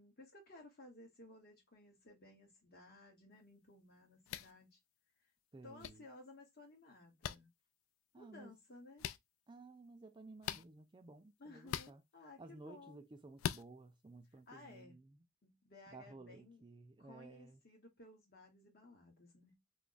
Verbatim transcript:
Por isso que eu quero fazer esse rolê de conhecer bem a cidade, né? Me enturmar na cidade. Sim. Tô ansiosa, mas tô animada. Mudança, ah, mas... né? Ah, mas é pra animar mesmo, que é bom. ah, As noites bom. aqui são muito boas, são muito tranquilas. Ah, é. B H é bem aqui. conhecido é... pelos bares e baladas, né?